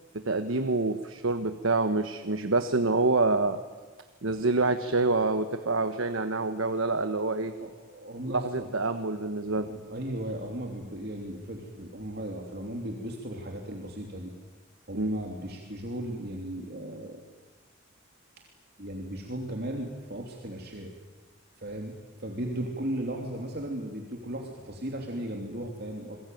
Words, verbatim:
في تقديمه وفي الشرب بتاعه، مش مش بس ان هو نزل لي واحد شاي و- وتفاحة وشاي نعناع والجو ده، لا اللي هو ايه، هم لحظة تأمل بالنسبة لي. ايوه هم بيب- يعني في في- هم في العموم بيتبسطوا بالحاجات البسيطه دي. مم. هم بيش- بيشوفوا يعني آه، يعني بيشوفوا الجمال في ابسط الاشياء. فاهم؟ فبيدوا لكل لحظه مثلا، بيدوا لكل لحظه تفاصيل عشان يجملوها، فاهم؟ اكتر.